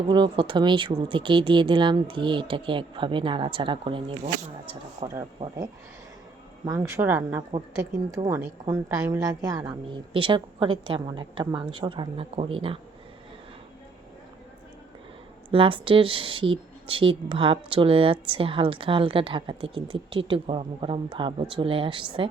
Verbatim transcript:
এগুলো প্রথমেই শুরু থেকেই দিয়ে দিলাম, দিয়ে এটাকে একভাবে নাড়াচাড়া করে নেব। নাড়াচাড়া করার পরে মাংস রান্না করতে কিন্তু অনেকক্ষণ টাইম লাগে, আর আমি প্রেশার কুকারে তেমন একটা মাংস রান্না করি না। লাস্টের শীত শীত ভাব চলে যাচ্ছে, হালকা হালকা ঢাকাতে কিন্তু একটু একটু গরম গরম ভাবও চলে আসছে।